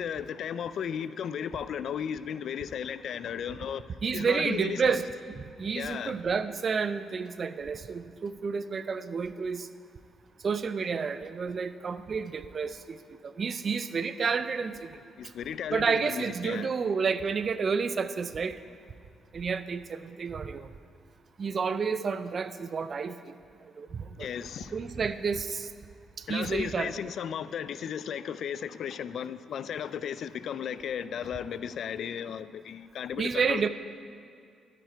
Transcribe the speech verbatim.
at the time of uh, he become very popular. Now he's been very silent, and I don't know. He's He's not very been very depressed. successful. He's into Yeah, drugs and things like that. So through few days back, I was going through his social media, and it was like complete depressed. He's become. He's he's very talented in singing, he's very but I talented in guess it's music. due Yeah, to like when you get early success, right? When you have things everything on you. He's always on drugs, is what I feel. I don't know, but yes. things like this, And he's also very he's facing talented. some of the diseases like a face expression. One one side of the face is become like a dull or maybe sad, eh, or maybe can't able to He's very control.